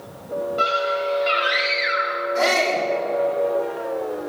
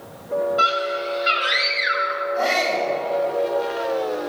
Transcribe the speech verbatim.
(no speech)